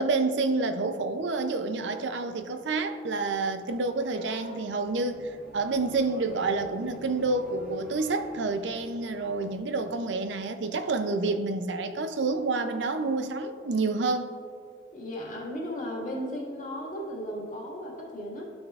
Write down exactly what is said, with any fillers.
Beijing là thủ phủ, ví dụ như ở châu Âu thì có Pháp là kinh đô của thời trang, thì hầu như ở Beijing được gọi là cũng là kinh đô của, của túi xách, thời trang, rồi những cái đồ công nghệ này, thì chắc là người Việt mình sẽ có xu hướng qua bên đó mua sắm nhiều hơn. Dạ, nói chung là Beijing nó rất là giàu có và phát triển á.